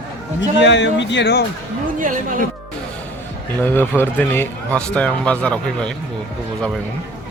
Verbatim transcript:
लोगोफोर दिनै first time बाजाराव फैबाय बहुत गोबाव जाबायमोन